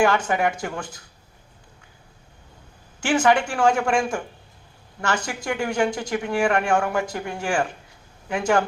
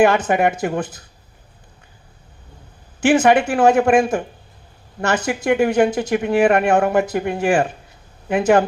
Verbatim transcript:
आठ साडेआठची गोष्ट, तीन साडेतीन वाजेपर्यंत नाशिकचे डिव्हिजनचे चीफ इंजिनियर आणि औरंगाबाद चीफ इंजिनियर यांच्या